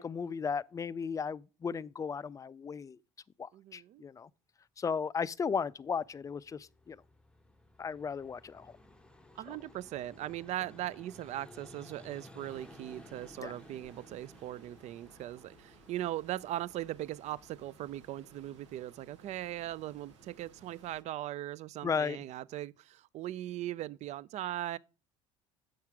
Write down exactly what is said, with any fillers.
a movie that maybe I wouldn't go out of my way to watch, mm-hmm. you know? So I still wanted to watch it. It was just, you know, I'd rather watch it at home. A hundred percent. I mean, that, that ease of access is, is really key to sort yeah. of being able to explore new things. Cause you know, that's honestly the biggest obstacle for me going to the movie theater. It's like, okay, uh, the ticket's twenty-five dollars or something. Right. I have to leave and be on time.